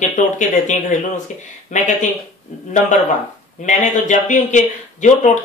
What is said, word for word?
के टोटके देती हैं घरेलू नुस्खे। मैं कहती हूँ नंबर वन, मैंने तो जब भी उनके जो टोटके